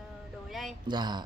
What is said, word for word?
đổi đây. Dạ.